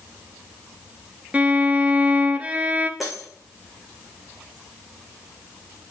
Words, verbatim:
(no speech)